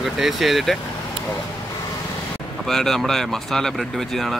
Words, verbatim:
Taste ചെയ്തിട്ട് പോകാം. അപ്പോൾ അതായിട്ട് നമ്മുടെ മസാല ബ്രെഡ് വെച്ചാണ്